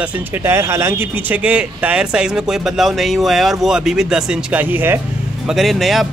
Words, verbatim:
दस इंच के टायर। हालांकि पीछे के टायर साइज में कोई बदलाव नहीं हुआ है और वो अभी भी दस इंच का ही है, मगर ये नया